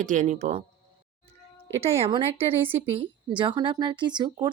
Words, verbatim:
ফেটিয়ে নিব। এটা এমন একটা রেসিপি যখন আপনার কিছু